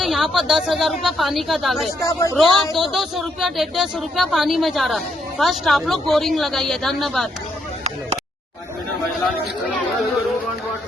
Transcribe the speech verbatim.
यहाँ पर दस हजार रूपया पानी का डाल रहे, रोज दो दो सौ रूपया डेढ़ डेढ़ सौ रूपया पानी में जा रहा। फर्स्ट आप लोग बोरिंग लगाइए। धन्यवाद।